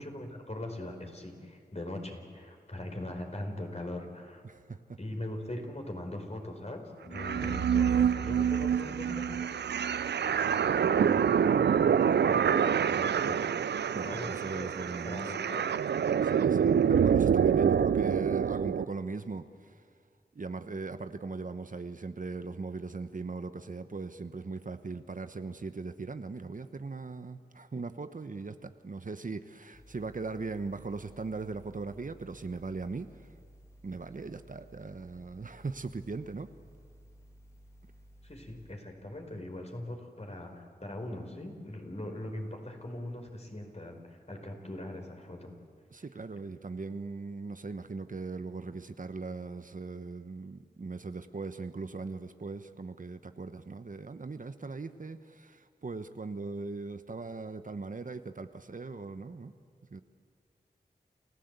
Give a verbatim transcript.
caminar por la ciudad, eso sí, de noche, para que no haga tanto calor. Y me gusta ir como tomando fotos, ¿sabes? De, de lo que yo tengo que contemplar. No sé si debes ver más. Sí, sí, pero vamos, estoy muy bien. Yo creo que hago un poco lo mismo. Y aparte, como llevamos ahí siempre los móviles encima o lo que sea, pues siempre es muy fácil pararse en un sitio y decir, anda, mira, voy a hacer una, una foto y ya está. No sé si, si va a quedar bien bajo los estándares de la fotografía, pero si me vale a mí, me vale, ya está, ya suficiente, ¿no? Sí, sí, exactamente. Igual son fotos para, para uno, ¿sí? Lo, lo que importa es cómo uno se sienta al, al capturar esa foto. Sí, claro, y también, no sé, imagino que luego revisitarlas eh, meses después o incluso años después, como que te acuerdas, ¿no? De, anda, mira, esta la hice pues cuando estaba de tal manera, hice tal paseo, ¿no? ¿No?